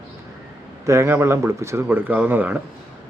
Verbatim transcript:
തേങ്ങാവെള്ളം പുളിപ്പിച്ചതും കൊടുക്കാവുന്നതാണ്.